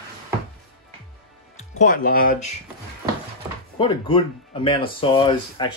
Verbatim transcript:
Quite large, quite a good amount of size actually.